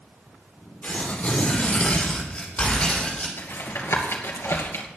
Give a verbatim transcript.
(no speech)